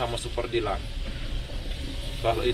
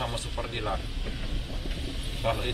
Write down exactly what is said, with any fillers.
sama super dealer. Kalau